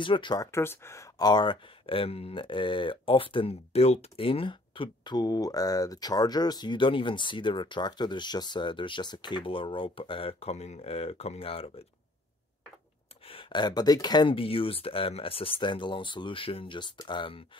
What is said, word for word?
These retractors are um, uh, often built in to, to uh, the chargers. You don't even see the retractor. There's just a, there's just a cable or rope uh, coming uh, coming out of it. Uh, but they can be used um, as a standalone solution, just um,